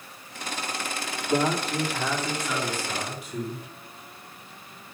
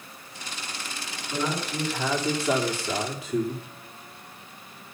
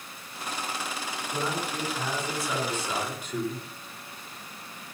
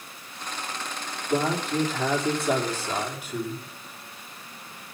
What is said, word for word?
But it has its other side too.